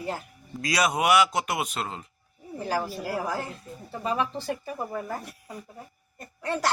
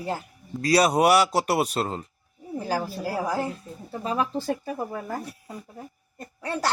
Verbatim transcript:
বিয়া হওয়া কত বছর হল? তো বাবা তো সেটা কবে না ফোন করে